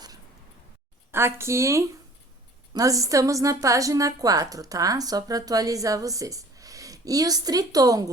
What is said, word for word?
Aqui, nós estamos na página quatro, tá? Só para atualizar vocês. E os tritongos?